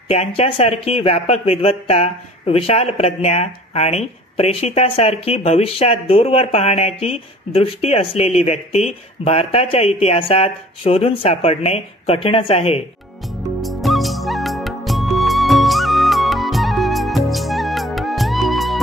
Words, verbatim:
त्यांच्यासारखी व्यापक विद्वत्ता, विशाल प्रज्ञा आणि प्रेषितासारखी भविष्यात दूरवर पाहण्याची दृष्टी असलेली व्यक्ती भारताच्या इतिहासात शोधून सापडणे कठीणच आहे.